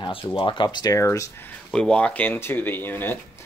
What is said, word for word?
house. We walk upstairs, we walk into the unit,